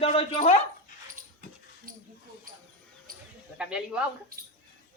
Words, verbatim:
દડો જો હો કામેલી વાવ